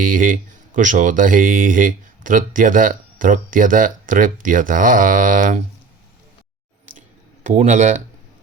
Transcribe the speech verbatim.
कुशोदहैः तृत्यद तृप्त्यद तृप्त्यता पूनल